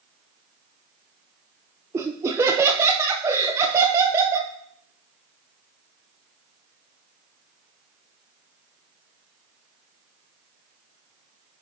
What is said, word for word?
(no speech)